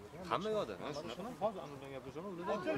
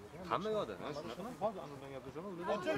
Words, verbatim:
Hamma yoqda. Mana shuni hozir aniqdan gaplashamiz.